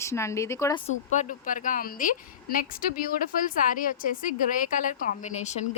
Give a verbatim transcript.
అండి. ఇది కూడా సూపర్ డూపర్గా ఉంది. నెక్స్ట్ బ్యూటిఫుల్ శారీ వచ్చేసి గ్రే కలర్ కాంబినేషన్.